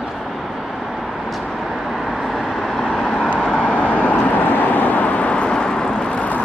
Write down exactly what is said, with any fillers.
(no speech)